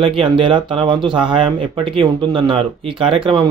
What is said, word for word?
అందరికి అందేలా తన వంతు సహాయం ఎప్పటికీ ఉంటుందన్నారు. ఈ కార్యక్రమం